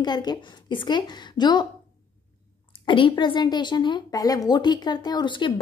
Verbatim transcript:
करके इसके जो रिप्रेजेंटेशन है पहले वो ठीक करते हैं और उसके